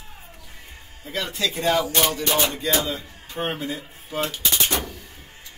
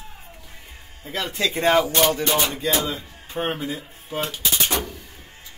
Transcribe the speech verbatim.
I got to take it out and weld it all together permanent, but